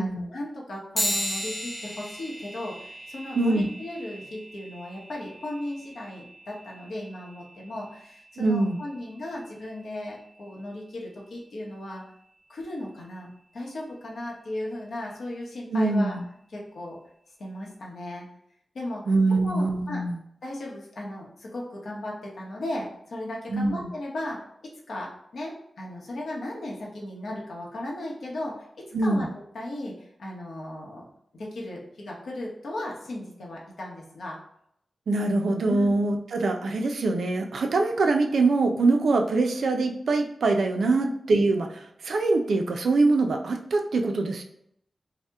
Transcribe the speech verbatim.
あの、なんとかこれを乗り切って欲しいけど、その乗りうん。切れる日っていうのはやっぱり本人次第だったので、今思っても。そのうん。本人が自分でこう乗り切る時っていうのは来るのかな、大丈夫かなっていう風な、そういう心う配はん。結構してましたね。でもうーでも、ま、ん。大丈夫す。あの、すごく頑張ってたので、それだけ頑張っうん。てれば、いつかね、あの、それが何年先になるか分からないけど、いつかはうん。絶対、あの、できる日が来るとは信じてはいたんですが。なるほうん。ど。ただあれですよね、傍目から見ても、この子はプレッシャーでいっぱいいっぱいだよなっていう、ま、サインっていうか、そういうものがあったっていうことです